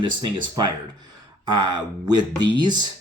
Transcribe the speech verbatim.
this thing is fired. Uh, with these,